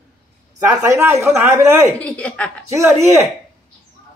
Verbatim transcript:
สาดใส่หน้าเขาหายไปเลยเชื่อดิ